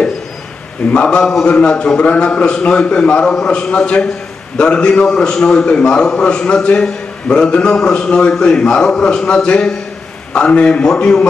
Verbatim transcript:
મા બાપ વગરના છોકરાના પ્રશ્ન હોય તો એ મારો પ્રશ્ન છે, દર્દીનો પ્રશ્ન હોય તો એ મારો પ્રશ્ન છે, વૃદ્ધનો પ્રશ્ન હોય તો એ મારો પ્રશ્ન છે, અને મોટી ઉંમર